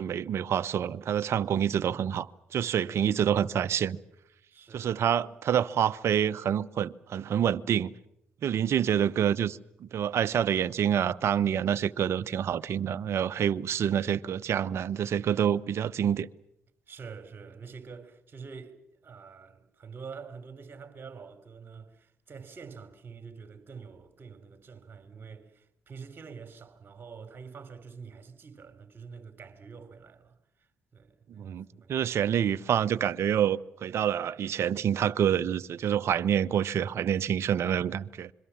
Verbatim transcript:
没没话说了，他的唱功一直都很好，就水平一直都很在线，就是他他的发挥很稳很很稳定。就林俊杰的歌，就是比如《爱笑的眼睛》啊、《当你》啊那些歌都挺好听的，还有《黑武士》那些歌，《江南》这些歌都比较经典。是是，那些歌就是呃很多很多那些他比较老的歌呢，在现场听就觉得更有更有那个震撼，因为平时听的也少，然后他一放出来就是你还是记得，那就是那个感觉又回来了。对，嗯，就是旋律一放，就感觉又回到了以前听他歌的日子，就是怀念过去、怀念青春的那种感觉。